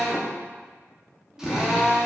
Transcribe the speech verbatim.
(no speech)